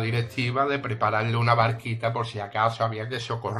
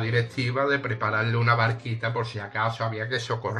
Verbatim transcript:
directiva de prepararle una barquita por si acaso había que socorrer.